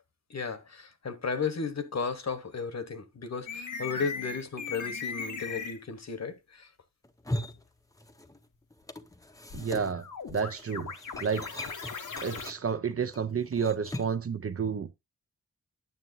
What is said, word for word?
Yeah, and privacy is the cost of everything because nowadays there is no privacy in internet. You can see, right? Yeah, that's true. Like it's co- it is completely your responsibility to